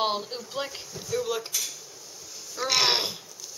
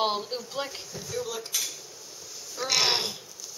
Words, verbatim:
Oobleck, Oobleck.